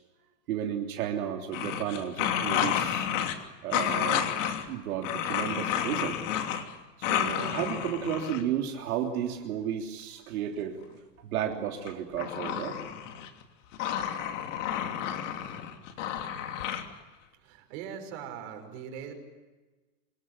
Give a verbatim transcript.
Even in China, also Japan, also movies uh, brought the tremendous vision. So, have you come across the news how these movies created blackbuster records over there? Yes, uh, the